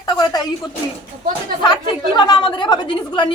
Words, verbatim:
কিভাবে আমাদের এভাবে জিনিসগুলো